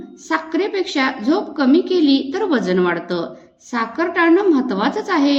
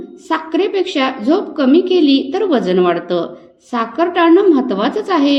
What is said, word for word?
साखरेपेक्षा झोप कमी केली तर वजन वाढतं. साखर टाळणं महत्वाचंच आहे.